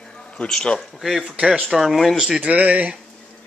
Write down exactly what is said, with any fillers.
Good stuff. Okay, for cast iron Wednesday today,